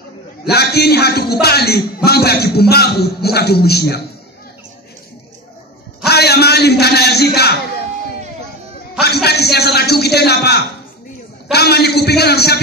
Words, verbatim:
lakini hatukubali mambo ya kipumbavu mkaturudishia. Haya mali mtanayazika. Hatutaki siasa za chuki tena hapa. Kama ni kupigana